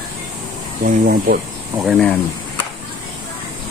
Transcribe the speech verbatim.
Yung mga port, okay na yan.